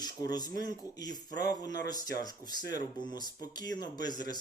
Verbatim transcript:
Розминку і вправу на розтяжку. Все робимо спокійно, без ризику.